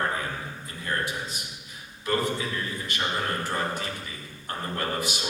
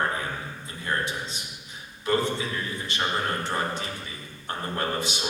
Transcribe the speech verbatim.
and inheritance. Both Inuit and Charbonneau draw deeply on the well of source.